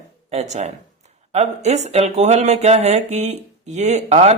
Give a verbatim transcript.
H ion. अब इस alcohol में क्या है कि ये R